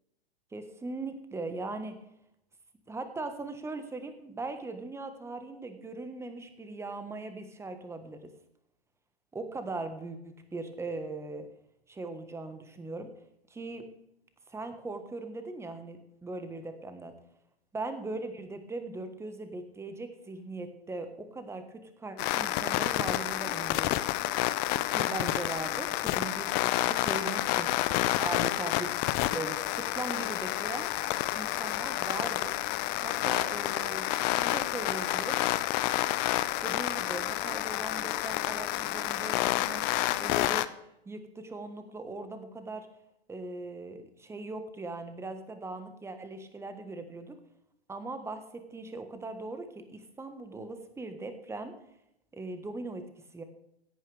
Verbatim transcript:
Kesinlikle yani, hatta sana şöyle söyleyeyim, belki de dünya tarihinde görülmemiş bir yağmaya biz şahit olabiliriz. O kadar büyük bir e, şey olacağını düşünüyorum ki sen korkuyorum dedin ya hani böyle bir depremden. Ben böyle bir depremi dört gözle bekleyecek zihniyette o kadar kötü kalpli insanların varlığına inanıyorum. Ki bence vardır. Ki bunu söylemiştim. Adeta bir e, sıklam gibi bekleyen insanlar vardır. Hatta e, şunu da söyleyebilirim. Dediğim gibi Hatay'da olan deprem felaketlerinde yaşanan evleri yıktı çoğunlukla. Orada bu kadar e, şey yoktu yani. Birazcık da dağınık yerleşkeler de görebiliyorduk. Ama bahsettiğin şey o kadar doğru ki İstanbul'da olası bir deprem e, domino etkisi yapıyor.